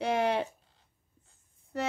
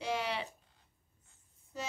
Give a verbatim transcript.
that